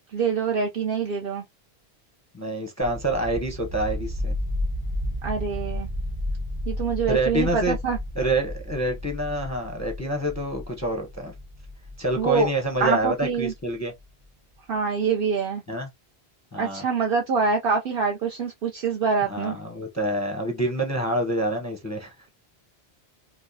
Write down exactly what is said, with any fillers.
ले लो, रेटिना ही ले लो। नहीं, इसका आंसर आइरिस होता है, आइरिस से। अरे, ये तो मुझे वैसे भी नहीं रेटिना से, पता था। रे, रेटिना, हाँ रेटिना से तो कुछ और होता है। चल वो कोई नहीं, ऐसा मजा आया आंखों पता है की। क्विज खेल के। हाँ, ये भी है। है ना? अच्छा, हाँ। मजा तो आया, काफी हार्ड क्वेश्चंस पूछे इस बार आपने। हाँ, वो तो है, अभी दिन ब दिन हार्ड होते जा रहा है ना, इसलिए।